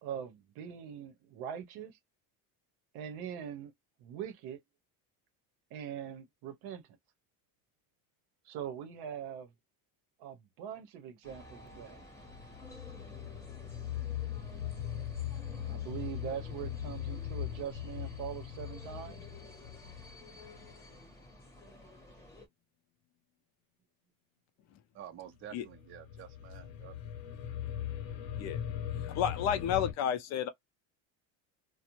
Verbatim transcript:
of being righteous and then wicked and repentance. So we have a bunch of examples of that. I believe that's where it comes into a just man falleth seven times. Oh, most definitely, yeah, yeah just man. Yeah. yeah. Like, like Malachi said,